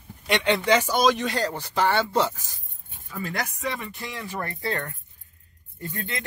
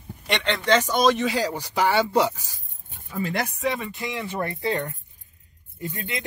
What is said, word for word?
And if that's all you had was five bucks, I mean, that's seven cans right there. If you did